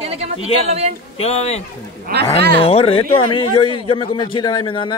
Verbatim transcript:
Tiene que masticarlo bien. ¿Qué va bien? Ah, no, reto a mí. Yo, yo me comí el chile, nadie me da nada.